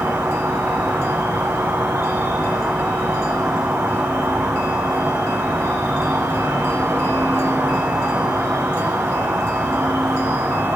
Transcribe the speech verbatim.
(no speech)